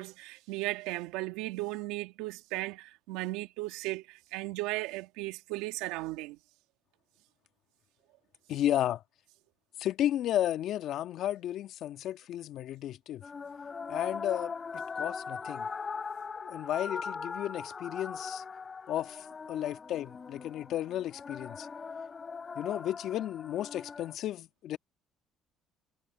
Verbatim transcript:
near temple. We don't need to spend money to sit, enjoy a peacefully surrounding. Yeah, sitting uh, near Ramghat during sunset feels meditative, and uh, it costs nothing. And while it will give you an experience of a lifetime, like an eternal experience, you know, which even most expensive